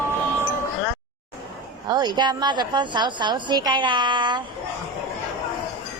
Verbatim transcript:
好，而家阿媽就幫手手撕雞啦。